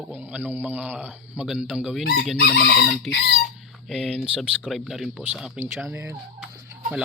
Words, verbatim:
kung anong mga magandang gawin. Bigyan nyo naman ako ng tips and subscribe na rin po sa aking channel.